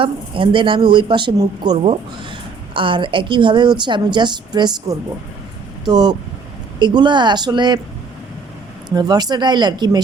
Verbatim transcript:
And then আমি ওই পাশে মুভ করব, আর একইভাবে হচ্ছে আমি জাস্ট প্রেস করব। তো এগুলো আসলে ভার্সেটাইল আর কি।